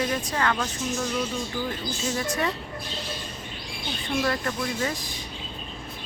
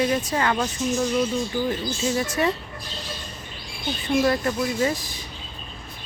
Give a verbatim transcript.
গেছে, আবার সুন্দর রোদ উঠে গেছে, খুব সুন্দর একটা পরিবেশ।